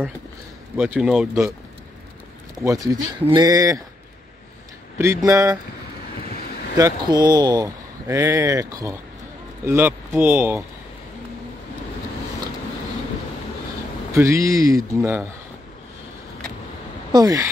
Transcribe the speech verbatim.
But you know the what's it? Ne, pridna. Tako, eko, lepo. Pridna. Oh, yeah.